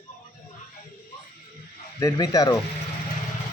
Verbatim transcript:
Redmi তেরো।